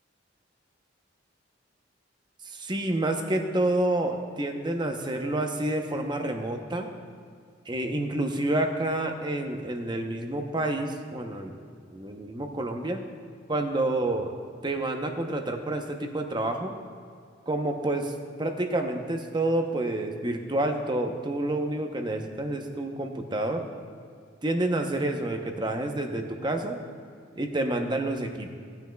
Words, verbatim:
Sí, más que todo tienden a hacerlo así de forma remota. Eh, inclusive acá en, en el mismo país, bueno, en, en el mismo Colombia, cuando te van a contratar para este tipo de trabajo, como pues prácticamente es todo pues virtual, todo, tú lo único que necesitas es tu computador, tienden a hacer eso, de que trabajes desde tu casa y te mandan los equipos.